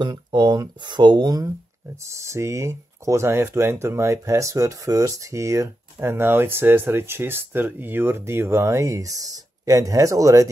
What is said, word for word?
open on phone. Let's see. Of course, I have to enter my password first here. And now it says register your device. Yeah, it has already